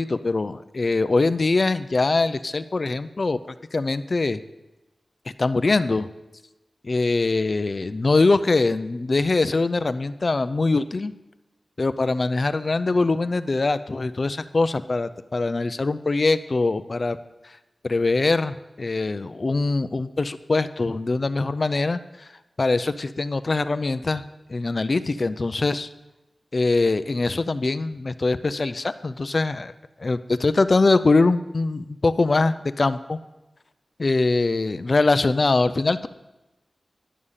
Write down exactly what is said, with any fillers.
Pero eh, hoy en día ya el Excel, por ejemplo, prácticamente está muriendo. Eh, no digo que deje de ser una herramienta muy útil, pero para manejar grandes volúmenes de datos y todas esas cosas, para, para analizar un proyecto o para prever eh, un, un presupuesto de una mejor manera, para eso existen otras herramientas en analítica. Entonces, eh, en eso también me estoy especializando. Entonces, eh, estoy tratando de cubrir un, un poco más de campo eh, relacionado. Al final,